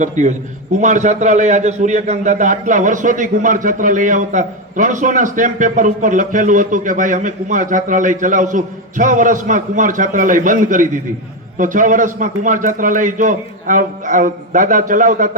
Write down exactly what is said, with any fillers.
કરતી હોય છે। કુમાર છાત્રાલય આજે સૂર્યકાંત દાદા આટલા વર્ષોથી કુમાર છાત્રાલય આવતા ત્રણસો ના સ્ટેમ્પ પેપર ઉપર લખેલું હતું કે ભાઈ અમે કુમાર છાત્રાલય ચલાવશું। છ વર્ષમાં કુમાર છાત્રાલય બંધ કરી દીધી। તો છ વર્ષમાં કુમાર છાત્રાલય જો દાદા ચલાવતા